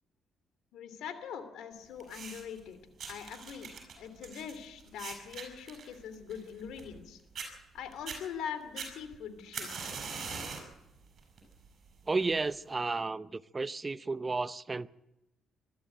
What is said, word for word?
Risotto is so underrated. I agree. It's a dish that really showcases good ingredients. I also love the seafood dishes. Oh yes, um, the first seafood was fantastic.